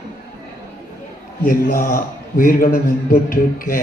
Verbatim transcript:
எல்லா உயிர்களும் இன்பற்றிருக்க